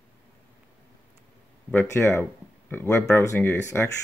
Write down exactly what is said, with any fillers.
But yeah, web browsing is actually